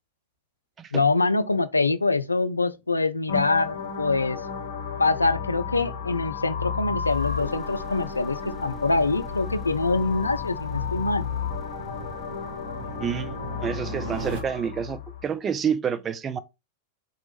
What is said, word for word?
No, mano, como te digo, eso vos podés mirar, podés pasar, creo que en el centro comercial, los dos centros comerciales que están por ahí, creo que tiene dos gimnasios, si no estoy mal. Mm, esos que están cerca de mi casa, creo que sí, pero pues que